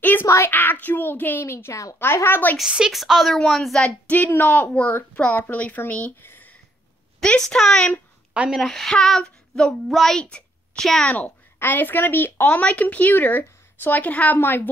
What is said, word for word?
is my actual gaming channel. I've had like six other ones that did not work properly for me. This time, I'm going to have the right channel. And it's going to be on my computer so I can have my